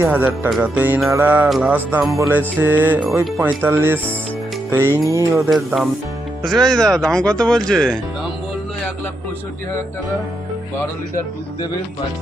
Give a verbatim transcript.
হাজার টাকা। তো এনারা লাস্ট দাম বলেছে ওই পঁয়তাল্লিশ। তো এই নিয়ে ওদের দাম। দাদা দাম কত বলছে? দাম বললো এক লাখ পঁয়ষট্টি হাজার টাকা, বারো লিটার দুধ দেবে।